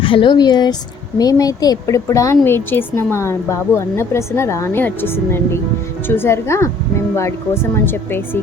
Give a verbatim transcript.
Hello viewers, మేమైతే ఎప్పుడెప్పుడా అని వెయిట్ చేసిన మా బాబు అన్నప్రసన్న రానే వచ్చేసిందండి. చూసారుగా, మేము వాడి కోసం అని చెప్పేసి